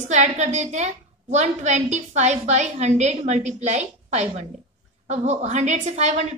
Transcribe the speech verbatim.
इसको ऐड कर देते हैं, one twenty five by hundred multiply five hundred. अब हंड्रेड से फाइव हंड्रेड